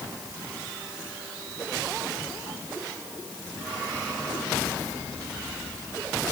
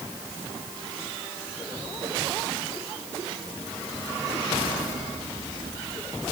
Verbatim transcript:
(no speech)